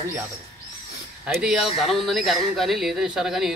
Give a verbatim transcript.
జాతకం. అయితే ఇవాళ ధనం ఉందని గర్వం కానీ లేదని ఇష్టాలు కానీ